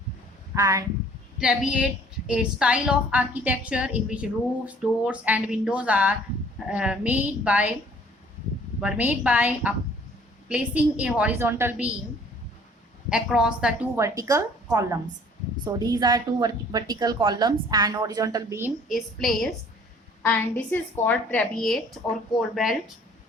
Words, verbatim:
and Trabeate, a style of architecture in which roofs, doors, and windows are uh, made by were made by uh, placing a horizontal beam across the two vertical columns. So these are two vert vertical columns and horizontal beam is placed, and this is called Trabeate or core belt.